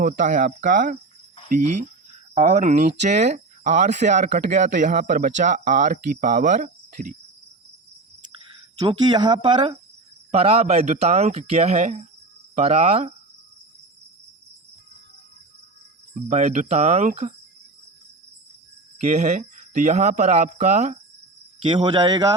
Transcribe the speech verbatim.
होता है आपका पी, और नीचे आर से आर कट गया तो यहाँ पर बचा आर की पावर थ्री। चूँकि यहाँ पर परावैद्युतांक क्या है, परावैद्युतांक के है, तो यहाँ पर आपका के हो जाएगा